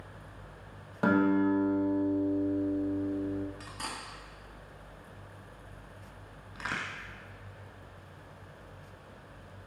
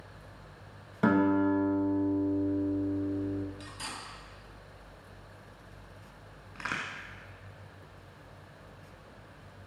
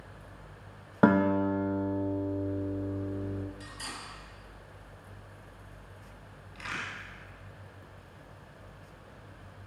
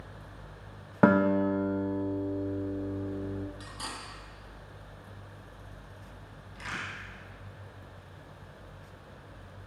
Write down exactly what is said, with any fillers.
(no speech)